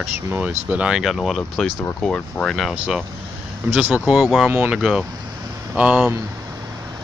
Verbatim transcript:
extra noise, but I ain't got no other place to record for right now, so I'm just recording while I'm on the go. Um,